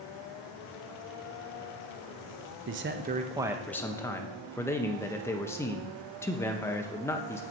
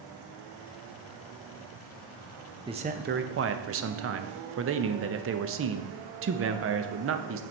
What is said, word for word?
They sat very quiet for some time, for they knew that if they were seen, two vampires would not be